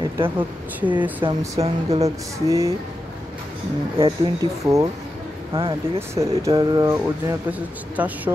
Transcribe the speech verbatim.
এটা হচ্ছে Samsung Galaxy A twenty four. হ্যাঁ ঠিক আছে, এটার অরিজিনাল প্রাইস হচ্ছে চারশো